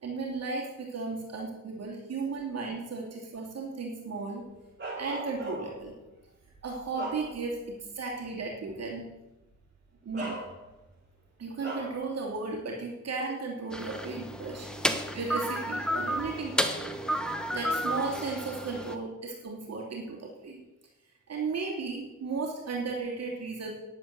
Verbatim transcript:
And when life becomes unstable, human mind searches for something small and controllable. A hobby gives exactly that you can need. You can control the world, but you can control your paintbrush, your recipe, or your knitting machine. That small sense of control is comforting to the brain. And maybe most underrated reason